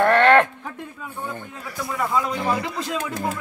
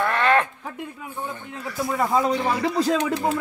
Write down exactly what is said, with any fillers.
கட்டிருக்கிறான் கவலைப்படி கட்ட முடியல கால போய் இடுப்பு சேவை இடுப்பு